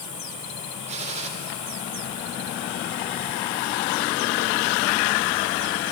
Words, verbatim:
(no speech)